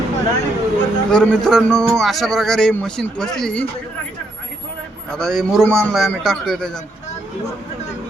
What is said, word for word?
तर मित्रांनो अशा प्रकारे मशीन फसली. आता हे मुरुम आणलाय आम्ही टाकतोय त्याच्यात.